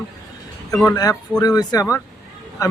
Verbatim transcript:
এবং এফ ফোরে হয়েছে আমার